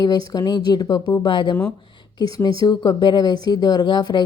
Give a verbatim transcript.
వేసుకొని జీడిపప్పు బాదము కిస్మిస్ కొబ్బరి వేసి దోరగా ఫ్రై